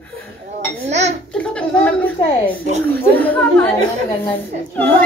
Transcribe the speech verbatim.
Nah, kita bisa.